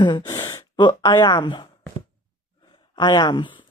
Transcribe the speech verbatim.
But I am. I am.